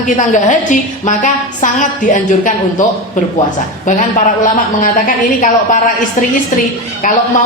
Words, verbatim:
kita nggak haji, maka sangat dianjurkan untuk berpuasa. Bahkan para ulama mengatakan ini kalau para istri-istri kalau mau